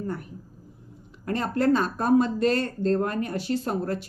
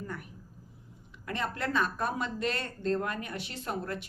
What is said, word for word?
नाही. आणि आपल्या नाकामध्ये देवाने अशी संरचना